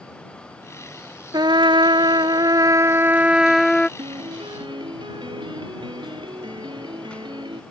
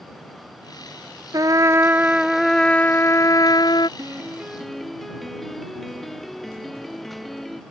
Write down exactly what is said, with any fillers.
(no speech)